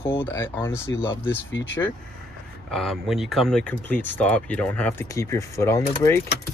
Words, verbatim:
cold. I honestly love this feature. Um, when you come to a complete stop, you don't have to keep your foot on the brake.